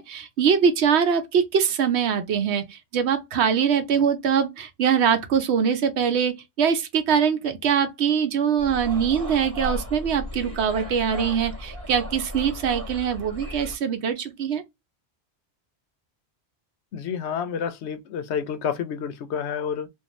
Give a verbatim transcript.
ये विचार आपके किस समय आते हैं? जब आप खाली रहते हो तब या रात को सोने से पहले या इसके कारण क क्या आपकी जो अ, नींद है क्या उसमें भी आपकी रुकावटें आ रही हैं? क्या आपकी स्लीप साइकिल है वो भी क्या इससे बिगड़ चुकी है? जी हाँ, मेरा स्लीप साइकिल काफ़ी बिगड़ चुका है और